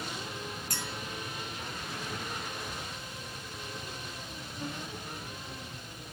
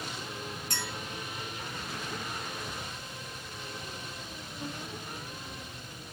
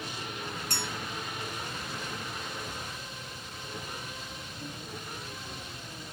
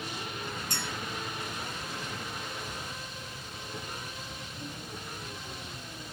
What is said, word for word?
(no speech)